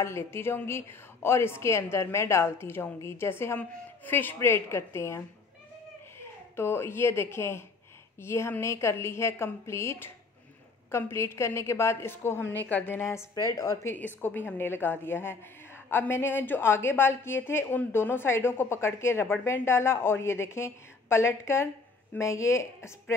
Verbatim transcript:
लेती जाऊंगी और इसके अंदर मैं डालती जाऊंगी, जैसे हम फ़िश ब्रेड करते हैं। तो ये देखें, ये हमने कर ली है कंप्लीट। कंप्लीट करने के बाद इसको हमने कर देना है स्प्रेड और फिर इसको भी हमने लगा दिया है। अब मैंने जो आगे बाल किए थे उन दोनों साइडों को पकड़ के रबड़ बैंड डाला और ये देखें पलट कर मैं ये स्प्रेड